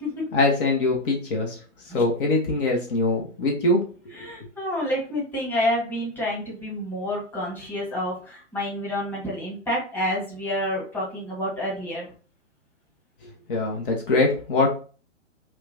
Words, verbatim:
I'll send you pictures. So, anything else new with you? Oh, let me think. I have been trying to be more conscious of my environmental impact as we are talking about earlier. Yeah, that's great. What